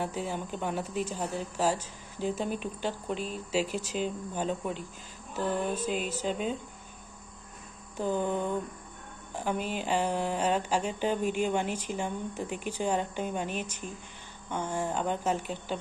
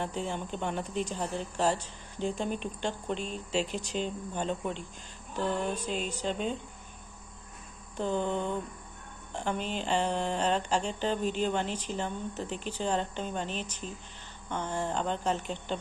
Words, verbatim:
বানাতে আমাকে বানাতে দিয়েছে হাতের কাজ, যেহেতু আমি টুকটাক করি, দেখেছে ভালো করি, তো সেই হিসাবে তো আমি আগে একটা ভিডিও বানিয়েছিলাম, তো দেখেছো আর একটা আমি বানিয়েছি, আবার কালকে একটা